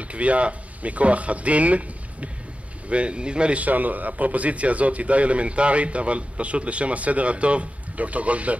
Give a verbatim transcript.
קביעה מכוח הדין, ונדמה לי שהפרופוזיציה הזאת היא די אלמנטרית, אבל פשוט לשם הסדר הטוב. דוקטור גולדברג,